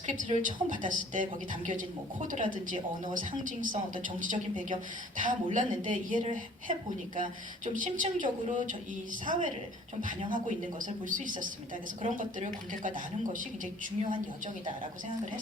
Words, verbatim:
스크립트를 처음 받았을 때 거기 담겨진 뭐 코드라든지 언어, 상징성, 어떤 정치적인 배경 다 몰랐는데 이해를 해보니까 좀 심층적으로 저 이 사회를 좀 반영하고 있는 것을 볼 수 있었습니다. 그래서 그런 것들을 관객과 나눈 것이 굉장히 중요한 여정이다라고 생각을 했습니다.